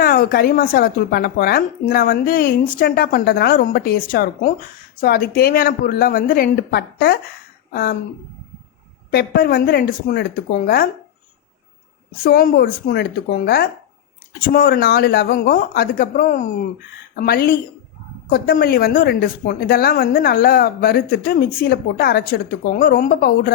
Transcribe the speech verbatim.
நான் கறி மசாலா தூள் பண்ண போகிறேன். இது நான் வந்து இன்ஸ்டண்ட்டாக பண்ணுறதுனால ரொம்ப டேஸ்ட்டாக இருக்கும். ஸோ அதுக்கு தேவையான பொருள்லாம் வந்து ரெண்டு பட்டை, பெப்பர் வந்து ரெண்டு ஸ்பூன் எடுத்துக்கோங்க, சோம்பு ஒரு ஸ்பூன் எடுத்துக்கோங்க, சும்மா ஒரு நாலு லவங்கம், அதுக்கப்புறம் மல்லி கொத்தமல்லி வந்து ஒரு ரெண்டு ஸ்பூன். இதெல்லாம் வந்து நல்லா வறுத்துட்டு மிக்சியில் போட்டு அரைச்சி எடுத்துக்கோங்க. ரொம்ப பவுடர்